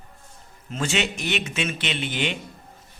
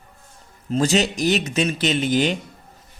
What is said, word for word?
मुझे एक दिन के लिए